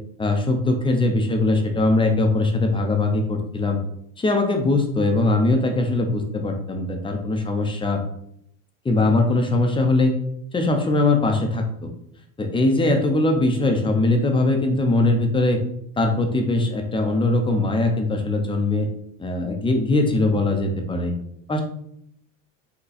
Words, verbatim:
আ সুখ-দুঃখের যে বিষয়গুলো সেটাও আমরা একে অপরের সাথে ভাগাভাগি করছিলাম। সে আমাকে বুঝতো এবং আমিও তাকে আসলে বুঝতে পারতাম যে তার কোনো সমস্যা কিংবা আমার কোনো সমস্যা হলে সে সবসময় আমার পাশে থাকতো। তো এই যে এতগুলো বিষয় সম্মিলিতভাবে কিন্তু মনের ভিতরে তার প্রতি বেশ একটা অন্যরকম মায়া কিন্তু আসলে জন্মে আ গিয়ে গিয়েছিল বলা যেতে পারে। পাস